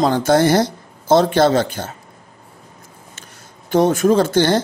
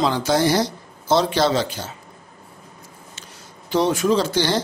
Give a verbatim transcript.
मान्यताएं हैं और क्या व्याख्या है। तो शुरू करते हैं।